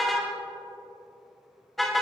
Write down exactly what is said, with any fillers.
(no speech)